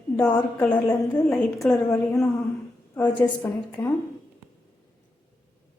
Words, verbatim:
Dark கலர்லேருந்து light colour வரையும் நான் purchase பண்ணியிருக்கேன்.